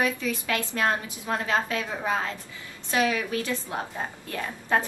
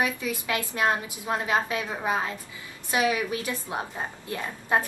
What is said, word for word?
Go through Space Mountain, which is one of our favourite rides. So we just love that. Yeah, that's